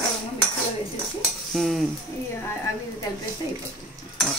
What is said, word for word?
మిక్సీలో వేసేసి అవి కలిపేస్తే అయిపోతుంది.